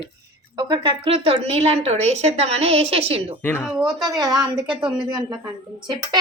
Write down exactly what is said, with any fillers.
ఒక కక్కులతో నీళ్ళంటోడు వేసేద్దామని వేసేసిండు పోతుంది కదా అందుకే తొమ్మిది గంటలకు అంటుంది చెప్పే